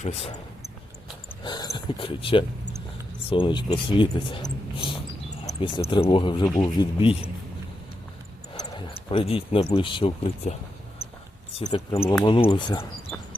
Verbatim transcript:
Щось кричать, сонечко світить. Після тривоги вже був відбій. Пройдіть на ближче укриття. Всі так прям ламанулися.